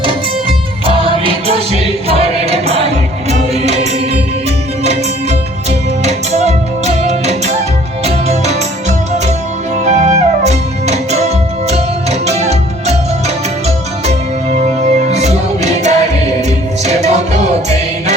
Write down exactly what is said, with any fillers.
আমি তো সেই ঘরের মালিক নই। জমিদারের ইচ্ছে মতো